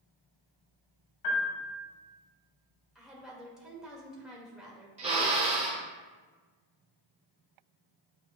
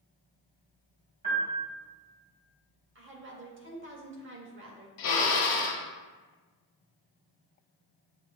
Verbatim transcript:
I had rather ten thousand times rather.